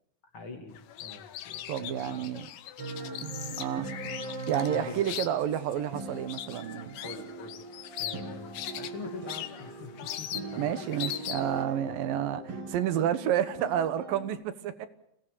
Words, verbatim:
طب يعني اه يعني احكي لي كده، قول لي قول لي حصل ايه مثلا. ماشي ماشي آه يعني انا سني صغير شويه على الارقام دي بس